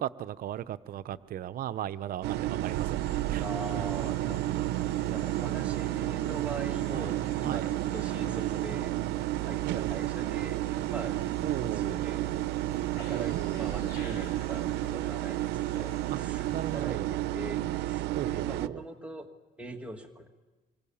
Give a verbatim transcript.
かったのか悪かったのかっていうのは、まあまあ、未だ分かって分かりません。あ私の場合も、はい、新卒で入った会社で、まあ、数年働いて、まあ、じゅうねんとかそうじゃないですけど、あ、なるほど。働いていて、もともと営業職